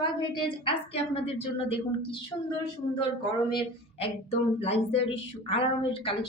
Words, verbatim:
হেটেজ আজকে আপনাদের জন্য দেখুন কি সুন্দর সুন্দর গরমের একদম লাক্সারি আরামের কালেকশন